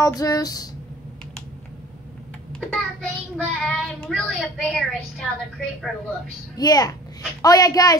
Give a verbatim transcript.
Zeus? Nothing, but I'm really embarrassed how the creeper looks. Yeah. Oh yeah, guys.